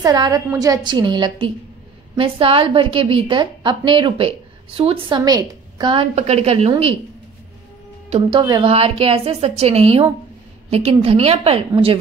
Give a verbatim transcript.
शरारत मुझे अच्छी नहीं लगती। मैं साल भर के भीतर अपने रुपए सूद समेत कान पकड़ कर लूंगी। तुम तो व्यवहार के ऐसे सच्चे नहीं हो, लेकिन धनिया पर मुझे